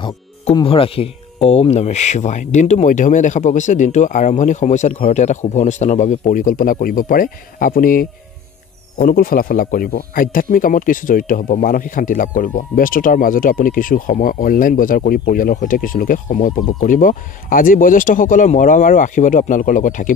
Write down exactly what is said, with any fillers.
হওক। কুম্ভ ৰাশি ওম নমঃ শিৱায়। দিনটো মধ্যমীয়া দেখা পোৱা গৈছে। দিনটো আৰম্ভণি সময়ছোৱাত ঘৰতে এটা শুভ অনুষ্ঠানৰ বাবে পৰিকল্পনা কৰিব পাৰে। আপুনি অনুকূল ফলাফল লাভ কৰিব। আধ্যাত্মিক কামত কিছু জড়িত হ'ব। মানসিক শান্তি লাভ কৰিব। ব্যস্ততাৰ মাজতো আপুনি কিছু সময় অনলাইন বজাৰ কৰি পৰিয়ালৰ সৈতে কিছু লোকে সময় উপভোগ কৰিব। আজি বয়োজ্যেষ্ঠসকলৰ মৰম আৰু আশীৰ্বাদো আপোনালোকৰ লগত থাকিব।